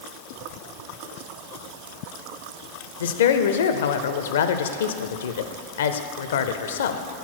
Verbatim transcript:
This very reserve, however, was rather distasteful to Judith, as regarded herself.